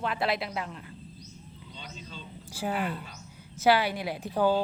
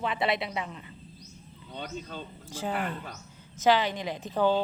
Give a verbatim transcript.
วัดอะไรดังๆอ่ะอ๋อที่เขาใช่ใช่นี่แหละที่เขา